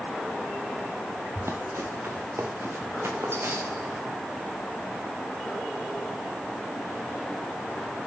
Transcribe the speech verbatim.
(no speech)